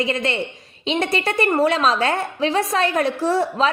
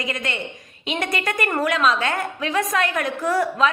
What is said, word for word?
இந்த திட்டத்தின் மூலமாக விவசாயிகளுக்கு